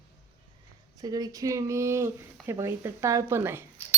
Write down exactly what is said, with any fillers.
सगळी खेळणी. हे बघा इथं टाळ पण आहे.